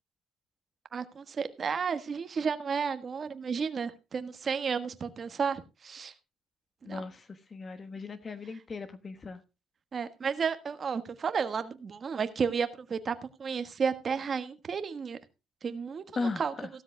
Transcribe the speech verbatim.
Ah, com cer ah, se a gente já não é agora, imagina, tendo cem anos pra pensar. Nossa senhora, imagina ter a vida inteira pra pensar. É, mas eu eu ó, o que eu falei, o lado bom é que eu ia aproveitar pra conhecer a terra inteirinha. Tem muito local que eu gos